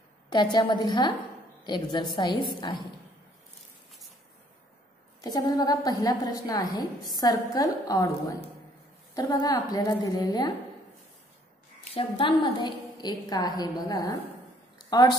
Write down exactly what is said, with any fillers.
त्याच्यामधील हा एक्सरसाइज आहे। त्याच्यामध्ये बघा पहिला प्रश्न आहे सर्कल ऑड वन। तर बघा आपल्याला दिलेल्या शब्दांमध्ये एक आहे बघा ऑड